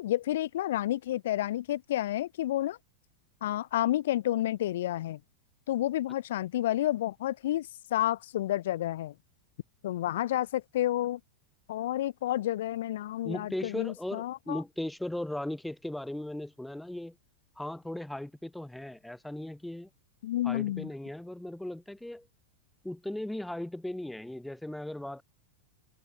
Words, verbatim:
ये फिर एक ना रानीखेत है। रानीखेत क्या है कि वो ना आ, आर्मी कैंटोनमेंट एरिया है। तो वो भी बहुत शांति वाली और बहुत ही साफ सुंदर जगह है। तुम वहां जा सकते हो। और एक और जगह है, मैं नाम याद कर रही मुक्तेश्वर हूँ और उसका। मुक्तेश्वर और रानीखेत के बारे में मैंने सुना है ना ये। हाँ, थोड़े हाइट पे तो हैं, ऐसा नहीं है कि ये हाइट पे हम्म। नहीं है, पर मेरे को लगता है कि उतने भी हाइट पे नहीं है ये। जैसे मैं अगर बात